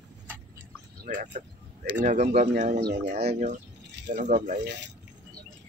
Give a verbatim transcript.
Định gom gom nhẹ nhẹ nhẹ vô cho nó gom lại.